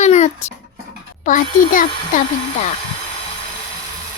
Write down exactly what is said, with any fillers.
বানাচ্ছে পাতি ডাব ডাবের দা।